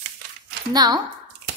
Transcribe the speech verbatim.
Now